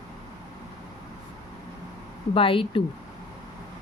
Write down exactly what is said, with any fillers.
by two.